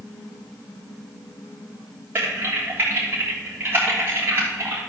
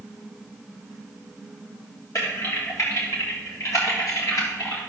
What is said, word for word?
(no speech)